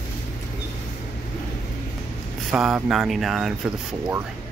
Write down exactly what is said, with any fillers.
five ninety-nine for the four.